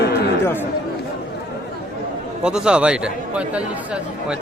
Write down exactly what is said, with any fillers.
কত চাও ভাই এটা? পঁয়তাল্লিশ।